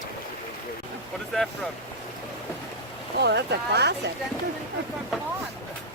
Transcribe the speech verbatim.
What is that from? Oh, that's a classic.